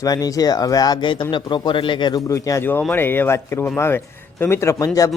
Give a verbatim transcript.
વેચવાની છે. હવે આ ગાય તમને પ્રોપર એટલે કે રૂબરૂ ક્યાં જોવા મળે એ વાત કરવામાં આવે તો મિત્રો પંજાબ